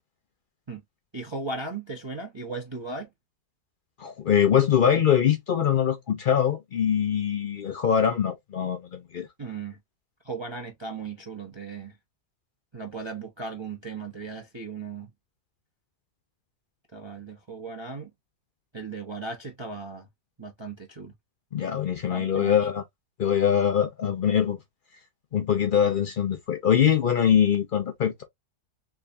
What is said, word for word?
Mm. ¿Y Howard te suena? ¿Y West Dubai? Eh, West Dubai lo he visto, pero no lo he escuchado. Y el Jobaram no, no, no tengo idea. Mm. Howard está muy chulo. Te... Lo puedes buscar algún tema. Te voy a decir uno. Estaba el de Howard, el de Guarache estaba bastante chulo. Ya, buenísimo. Ahí lo voy a, le voy a, a poner un poquito de atención después. Oye, bueno, y con respecto